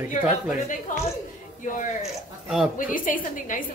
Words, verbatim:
Your, uh, what are they called? Your uh, when you say something nice